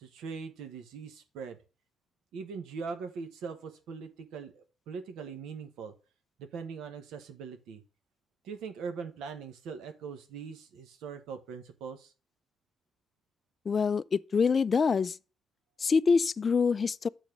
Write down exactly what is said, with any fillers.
to trade to disease spread. Even geography itself was political, politically meaningful, depending on accessibility. Do you think urban planning still echoes these historical principles? Well, it really does. Cities grew historically